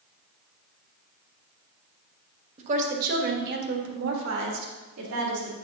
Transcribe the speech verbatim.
Of course, the children anthropomorphized, if that is the